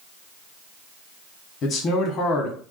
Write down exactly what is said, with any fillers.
It snowed hard.